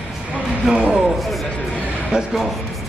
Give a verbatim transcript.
No. Let's go.